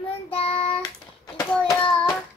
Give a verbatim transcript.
먹는다. 이거요.